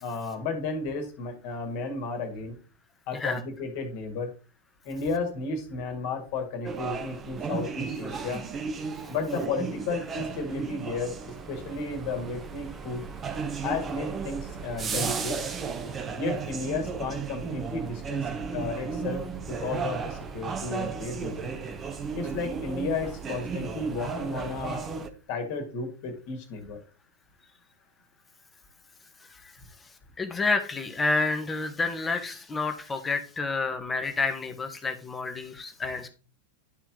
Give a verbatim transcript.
Uh, but then there is My- uh, Myanmar again, a Yeah. complicated neighbor. India needs Myanmar for connectivity to Southeast Asia, but the political instability there, especially the military coup, has made things uh, delicate. Yet India can't completely distance uh, itself because of the security and trade risks. It's like India is constantly walking on a tighter rope with each neighbor. Exactly, and uh, then let's not forget uh, maritime neighbors like Maldives and